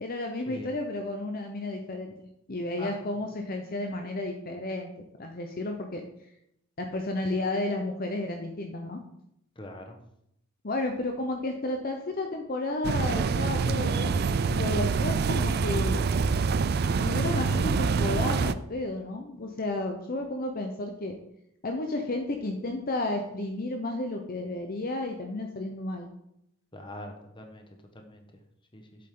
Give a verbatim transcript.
Era la misma Sí, historia, pero con una mina diferente. Y veías ah, cómo se ejercía de manera diferente, por así decirlo, porque las personalidades de las mujeres eran distintas, ¿no? claro. Bueno, pero como que hasta la tercera temporada estaba todo bien. Pero después como que fueron haciendo temporadas al pedo, ¿no? O sea, yo me pongo a pensar que hay mucha gente que intenta exprimir más de lo que debería y termina saliendo mal. Claro, totalmente, totalmente. Sí, sí, sí.